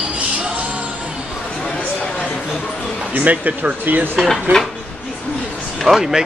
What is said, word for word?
You make the tortillas there too? Oh, you make